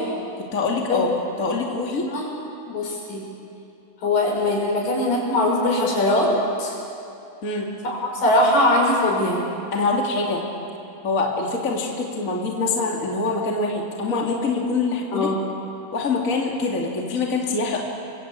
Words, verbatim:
كنت هقول لك اه كنت هقول لك روحي. بصي، هو الم- المكان هناك معروف بالحشرات، امم فأنا بصراحة عندي فوبيا. انا هقول لك حاجه، هو الفكره مش فكره في المالديف مثلا ان هو مكان واحد، هما ممكن يكونوا اللي حكولك اه. راحوا مكان كده، لكن في مكان سياحي